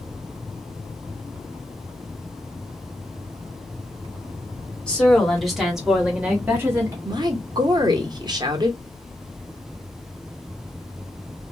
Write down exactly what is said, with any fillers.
Cyril understands boiling an egg better than... My gory, he shouted.